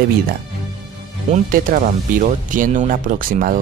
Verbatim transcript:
de vida. Un tetravampiro tiene un aproximado